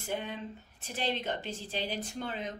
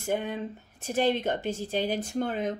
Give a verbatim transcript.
Um, today we got a busy day, then tomorrow